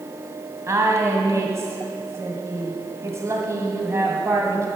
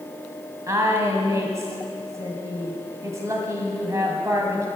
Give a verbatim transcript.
"Aye, mates," said he, "it's lucky you have bargained